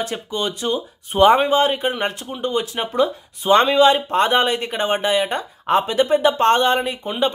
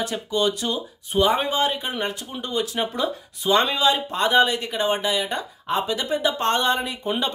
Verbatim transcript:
చెప్పుకోవచ్చు. స్వామివారు ఇక్కడ నడుచుకుంటూ వచ్చినప్పుడు స్వామివారి పాదాలు అయితే ఇక్కడ పడ్డాయట. ఆ పెద్ద పెద్ద పాదాలని కొండ